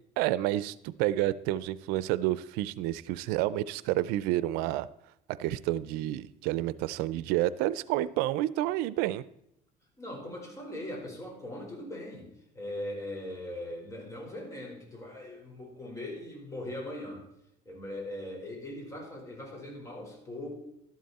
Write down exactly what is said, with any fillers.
É, mas tu pega, tem uns influenciador fitness que os- realmente os caras viveram a, a questão de, de alimentação, de dieta, eles comem pão e estão aí bem. Não, como eu te falei, a pessoa come, tudo bem. É, é, não é um veneno que tu vai mo- comer e morrer amanhã. É, é, é, ele vai, faz- ele vai fazendo mal aos poucos.